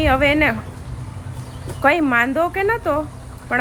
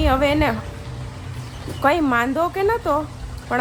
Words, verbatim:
હવે એને કંઈ માંદો કે નહોતો,